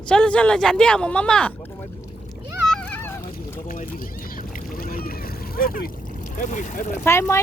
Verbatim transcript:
চলো চলো জানদি আমো মামা ফাইভ